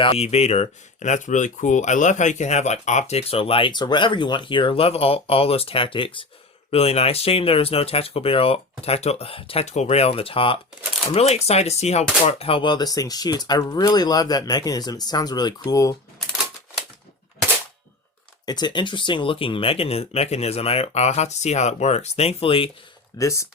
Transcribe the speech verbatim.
Vader, and that's really cool. I love how you can have like optics or lights or whatever you want here. I love all, all those tactics. Really nice. Shame there's no tactical barrel, tactical tactical rail on the top. I'm really excited to see how far, how well this thing shoots. I really love that mechanism. It sounds really cool. It's an interesting looking mechanism. I, I'll have to see how it works. Thankfully, this